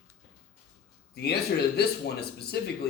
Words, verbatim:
The answer to this one is specifically